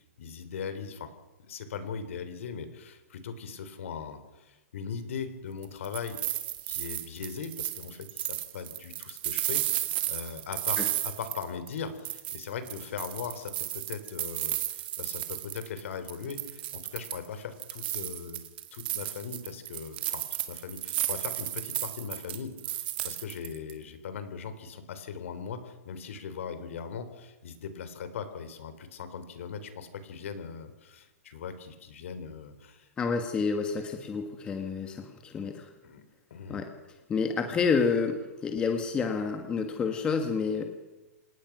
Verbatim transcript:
Ils idéalisent, enfin, c'est pas le mot idéaliser, mais plutôt qu'ils se font un une idée de mon travail qui est biaisée parce qu'en fait, ils savent pas du tout ce que je fais, heu, à part à part par mes dires. Mais c'est vrai que de faire voir, ça peut peut-être, heu, bah, ça peut peut-être les faire évoluer. En tout cas, je pourrais pas faire toute, heu, toute ma famille parce que enfin, toute ma famille. Je pourrais faire qu'une petite partie de ma famille parce que j'ai j'ai pas mal de gens qui sont assez loin de moi, même si je les vois régulièrement, ils se déplaceraient pas, quoi. Ils sont à plus de cinquante kilomètres, je pense pas qu'ils viennent, heu, tu vois, qu'ils qu'ils viennent, heu Ah ouais, c'est ouais, c'est vrai que ça fait beaucoup quand même, heu, cinquante kilomètres. Ouais. Mais après, heu, il y a il y a aussi un une autre chose, mais